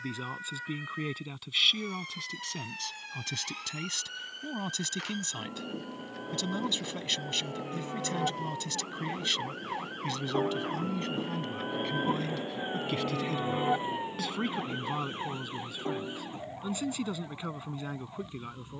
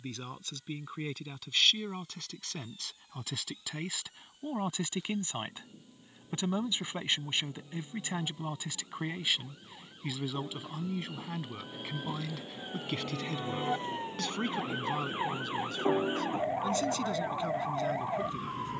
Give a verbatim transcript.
these arts as being created out of sheer artistic sense, artistic taste, or artistic insight. But a moment's reflection will show that every tangible artistic creation is the result of unusual handwork combined with gifted headwork. He's frequently in violent quarrels with his friends, and since he doesn't recover from his anger quickly like they thought